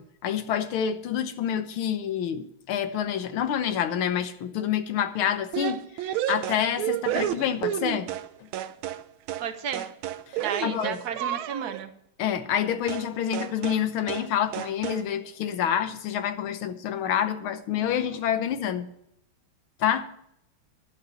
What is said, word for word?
A gente pode ter tudo, tipo, meio que é, planejado. Não planejado, né? Mas, tipo, tudo meio que mapeado, assim, até sexta-feira que vem, pode ser? Pode ser. Daí tá dá quase uma semana. É, aí depois a gente apresenta pros meninos também, fala com eles, vê o que, que eles acham. Você já vai conversando com o seu namorado, eu converso com o meu e a gente vai organizando. Tá?